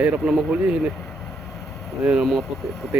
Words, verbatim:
Hirap na manghulihin eh. Ayan ang mga puti-puti.